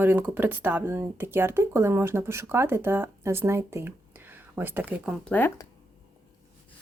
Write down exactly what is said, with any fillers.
ринку представлені такі артикули, можна пошукати та знайти. Ось такий комплект.